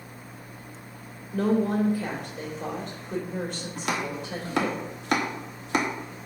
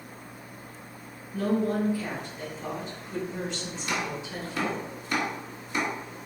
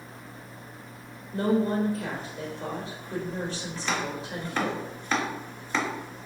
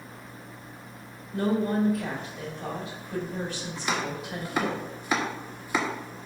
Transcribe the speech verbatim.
No one cat, they thought, could nurse and spoil ten four.